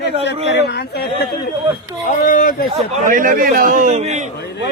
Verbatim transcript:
शेतकरी माणसं